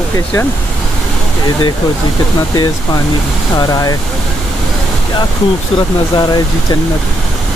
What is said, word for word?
Location ये देखो जी, कितना तेज़ पानी आ रहा है, क्या खूबसूरत नज़ारा है जी, जन्नत।